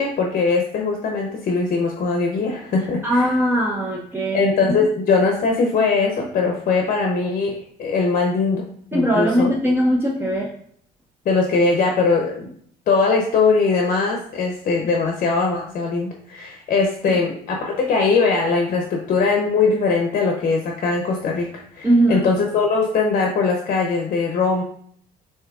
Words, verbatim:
porque este justamente sí lo hicimos con audioguía. Ah, okey. Entonces, yo no sé si fue eso, pero fue para mí el más lindo, Sí, probablemente incluso tenga mucho que ver. de los que vi allá, pero toda la historia y demás, este, demasiado, demasiado lindo. Este, aparte que ahí, vea, la infraestructura es muy diferente a lo que es acá en Costa Rica. Ujú. Entonces, solo usted andar por las calles de Roma